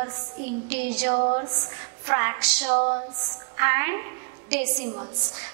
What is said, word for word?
integers, fractions and decimals.